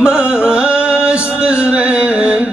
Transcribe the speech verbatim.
मस्त रहे